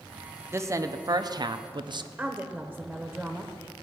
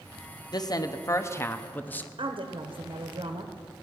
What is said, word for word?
This ended the first half with the... I'll get love as another drama.